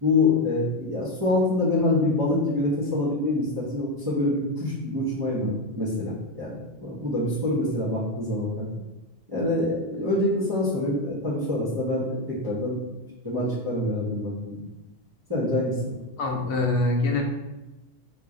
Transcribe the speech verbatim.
Bu e, ya su altında böyle hani bir balık gibi nefes alabilmeyi mi istersin yoksa böyle bir kuş gibi uçmayı mı mesela? Yani bu da bir soru mesela baktığın zaman kanka. Yani e, öncelikle sana sorayım. E, tabii sonrasında ben tekrardan fikrimi açıklarım herhalde baktığımda. Sence hangisi? Tamam. Ee, gene